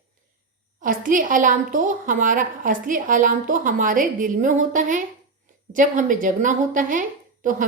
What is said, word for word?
असली अलार्म तो हमारा असली अलार्म तो हमारे दिल में होता है। जब हमें जगना होता है तो हम